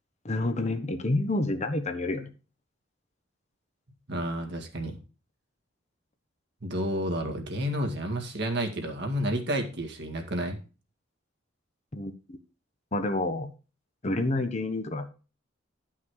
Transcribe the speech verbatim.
なるほどね。え、芸能人誰かによるよね。ああ、確かに。どうだろう。芸能人あんま知らないけど、あんまなりたいっていう人いなくない？うん。まあでも、売れない芸人とか、